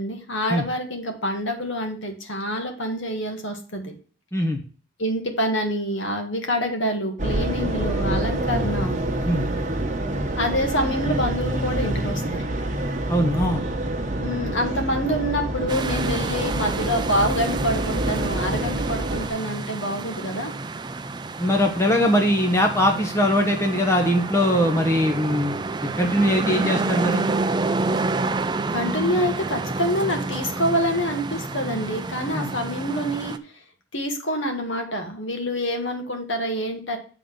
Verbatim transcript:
అండి. హ్మ్. ఆడవారికి ఇంకా పండగలు అంటే చాలా పని చేయాల్సొస్తది. హుహు. ఇంటి పనని, అవి కడగడాలు, క్లీనింగ్‌లు, అలంకరణ. హ్మ్. అదే సమయంలో బంధువులు కూడా ఇంటికొస్తారు. అవును. ఆ! హ్మ్. అంతమందున్నప్పుడు నేనెళ్ళి మధ్యలో పావుగంట పడుకుంటాను, అరగంట పడుకుంటాను అంటే బాగోదు గదా! మరప్పుడెలాగా మరి న్యాప్ ఆఫీస్‌లో అలవాటయిపోయింది కదా! అది ఇంట్లో మరి హ్మ్, కంటిన్యూ అయితే ఏం చేస్తారు మరి? కంటిన్యూ అయితే ఖచ్చితంగా నాకు తీసుకోవాలనే అనిపిస్తదండి. కానీ ఆ హ్మ్. సమయంలోని తీసుకోనన్నమాట. వీళ్ళు ఏమనుకుంటారా ఏంట